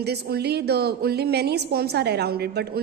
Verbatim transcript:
this only the only many sperms are around it, but only